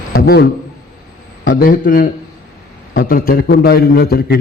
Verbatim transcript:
അപ്പോൾ അദ്ദേഹത്തിന് അത്ര തിരക്കുണ്ടായിരുന്നില്ല. തിരക്ക്